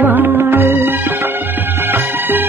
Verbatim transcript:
வாழ்